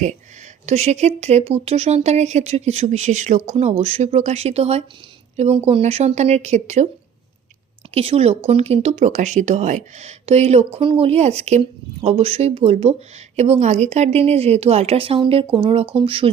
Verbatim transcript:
থাকে। তো সেক্ষেত্রে পুত্র সন্তানের ক্ষেত্রে কিছু বিশেষ লক্ষণ অবশ্যই প্রকাশিত হয় এবং কন্যা সন্তানের ক্ষেত্রেও কিছু লক্ষণ কিন্তু প্রকাশিত হয়। তো এই লক্ষণগুলি আজকে অবশ্যই বলবো এবং আগেকার দিনে যেহেতু আল্ট্রাসাউন্ডের কোনো রকম